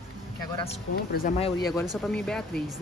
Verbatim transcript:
Aqui agora as compras, a maioria agora é só pra mim e Beatriz.